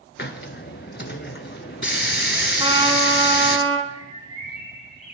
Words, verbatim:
(no speech)